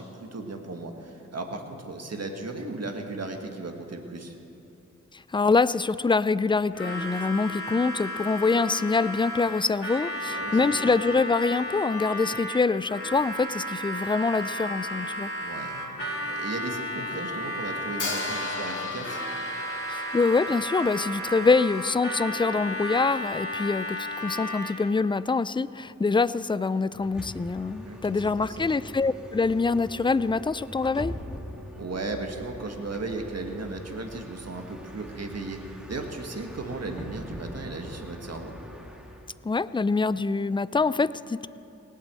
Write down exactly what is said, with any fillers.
plutôt bien pour moi. Alors par contre, c'est la durée ou la régularité qui va compter le plus? Alors là, c'est surtout la régularité, hein, généralement qui compte pour envoyer un signal bien clair au cerveau, même si la durée varie un peu, hein, garder ce rituel chaque soir, en fait, c'est ce qui fait vraiment la différence, hein, tu vois. Ouais. Et il y a des signes concrets justement qu'on a trouvé une routine du soir efficace? Ouais, ouais, bien sûr, bah, si tu te réveilles sans te sentir dans le brouillard, et puis euh, que tu te concentres un petit peu mieux le matin aussi, déjà ça, ça va en être un bon signe, hein. T'as déjà remarqué Intéressant. l'effet de la lumière naturelle du matin sur ton réveil? Ouais, bah justement, quand je me réveille avec la lumière naturelle, tu sais, je me sens un peu plus réveillé. D'ailleurs, tu sais comment la lumière du matin, elle agit sur notre cerveau? Ouais, la lumière du matin, en fait,